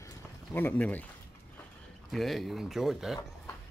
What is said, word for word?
Wasn't it, Millie? Yeah, you enjoyed that.